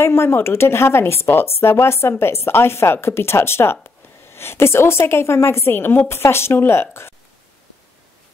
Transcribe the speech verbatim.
Though my model didn't have any spots, there were some bits that I felt could be touched up. This also gave my magazine a more professional look.